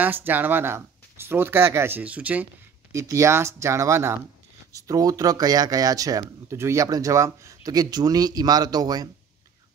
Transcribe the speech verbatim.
ઇતિહાસ જાણવાના સ્ત્રોત કયા કયા છે? શું છે? ઇતિહાસ જાણવાના સ્ત્રોત કયા કયા છે? તો જોઈએ આપણે જવાબ. તો કે જૂની ઇમારતો હોય,